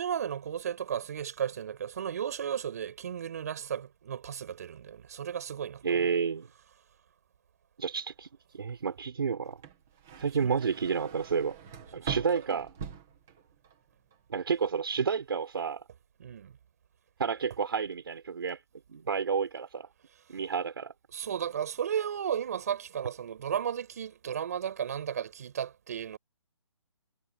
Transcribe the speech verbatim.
れまでの構成とかはすげえしっかりしてるんだけど、その要所要所でキングヌーらしさのパスが出るんだよね。それがすごいな。へえー。じゃあちょっとき、えー、まあ、聞いてみようかな。最近マジで聞いてなかったら、そういえば。主題歌、なんか結構その主題歌をさ、うん、から結構入るみたいな曲がやっぱ場合が多いからさ、ミーハーだから。そう、だからそれを今さっきからそのドラマで聞いドラマだかなんだかで聞いたっていうの